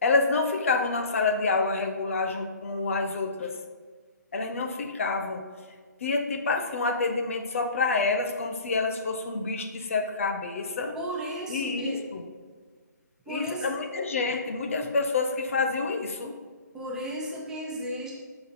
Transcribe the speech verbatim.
Elas não ficavam na sala de aula regular junto com as outras. Elas não ficavam. Tinha tipo assim um atendimento só para elas, como se elas fossem um bicho de sete cabeças. Por isso, e isso. Por isso, isso. Era muita gente, muitas pessoas que faziam isso. Por isso que existe